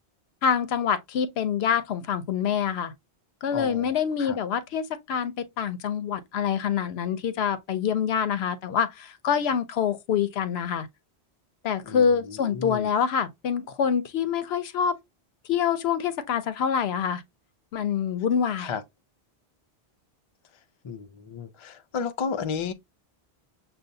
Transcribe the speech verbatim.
ทางจังหวัดที่เป็นญาติของฝั่งคุณแม่อะค่ะ ก็อ๋อ เลยไม่ได้มคีรับ แบบว่าเทศกาลไปต่างจังหวัดอะไรขนาดนั้นที่จะไปเยี่ยมญาตินะคะ แต่ว่าก็ยังโทรคุยกันน่ะค่ะ แต่อืคือส่วนตัวแล้ม วอะค่ะ เป็นคนที่ไม่ค่อยชอบเที่ยวช่วงเทศกาลสักเท่าไรอะค่ะ มันวุ่นวาย ครับ อืม อ้าว แล้วก็อันนี้